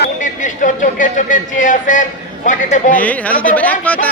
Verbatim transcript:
নির্দিষ্ট চোখে চোখে চেয়ে আছেন মাটিতে বল।